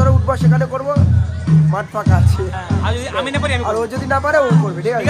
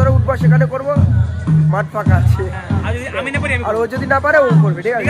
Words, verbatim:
উঠবো সেখানে করবো, মাঠ ফাঁকা আছে। আর ও যদি না পারে ও করবে, ঠিক আছে?